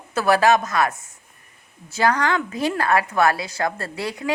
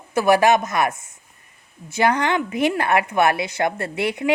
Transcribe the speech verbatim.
त्वदाभास, जहाँ भिन्न अर्थ वाले शब्द देखने